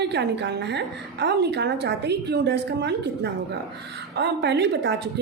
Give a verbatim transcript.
क्या निकालना है। अब हम निकालना चाहते हैं कि क्यू डैश का मान कितना होगा, और हम पहले ही बता चुके